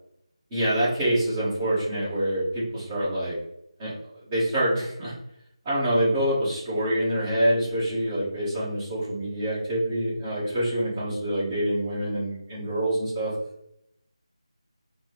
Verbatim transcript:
Yeah, that case is unfortunate where people start, like, eh, they start I don't know, they build up a story in their head, especially, like, based on their social media activity, uh, like, especially when it comes to, like, dating women and and girls and stuff.